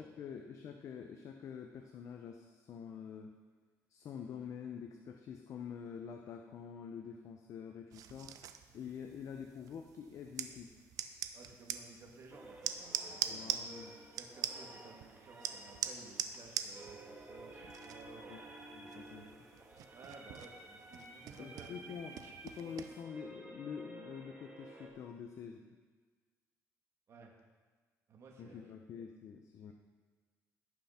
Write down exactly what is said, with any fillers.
Chaque, chaque, chaque personnage a son, euh, son domaine d'expertise, comme euh, l'attaquant, le défenseur et tout ça. Et il a des pouvoirs qui aident l'équipe. Ah, c'est comme dans les League of Legends. Chaque perso est un différent, comme après il flash. Ah, bah ouais. Ils font, ils font le, le, le, le côté shooter de ces. Ouais. Ah, moi, c'est. C'est